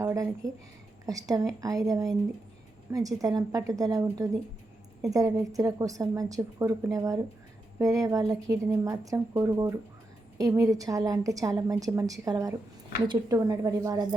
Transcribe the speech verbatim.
రావడానికి కష్టమే ఆయుధమైంది. మంచితనం, పట్టుదల ఉంటుంది. ఇతర వ్యక్తుల కోసం మంచి కోరుకునేవారు వేరే వాళ్ళ కీడుని మాత్రం కోరుకోరు. మీరు చాలా అంటే చాలా మంచి మనిషి కలవారు. మీ చుట్టూ ఉన్నటువంటి వారందరూ